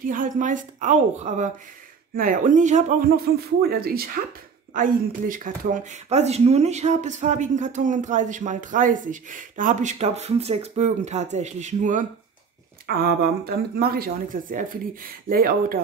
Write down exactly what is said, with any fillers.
die halt meist auch, aber naja, und ich habe auch noch vom Folie, also ich habe eigentlich Karton. Was ich nur nicht habe, ist farbigen Karton in dreißig mal dreißig. Da habe ich, glaube ich, fünf, sechs Bögen tatsächlich nur. Aber damit mache ich auch nichts. Das ist eher für die Layouter.